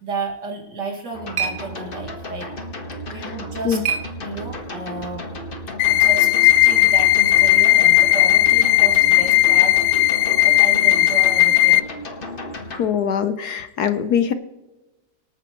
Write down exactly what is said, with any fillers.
that a lifelong impact on our life. Like we would just, you know, uh, just think that is the real life. The comedy was the best part that I would enjoy as a kid. Oh wow, I, we